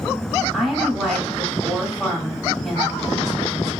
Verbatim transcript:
I am the wife of Orr Farmer in